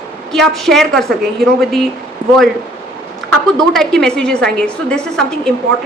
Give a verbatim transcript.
कि आप शेयर कर सकें you know with the world, आपको दो टाइप के मैसेजेस आएंगे. So this is something important